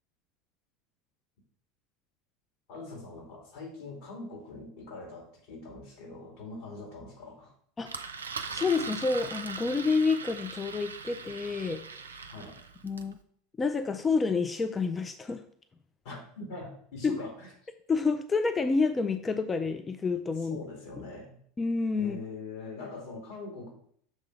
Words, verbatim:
あずささんなんか最近韓国に行かれたって聞いたんですけど、どんな感じだったんですか？あ、そうですね、そう、あの、ゴールデンウィークにちょうど行ってて、はい。もう、なぜかソウルにいっしゅうかんいました。一週間。そう普通なんかにはくみっかとかで行くと思うんでそうですよすけど。ね。うえん、ー、なんかその韓国、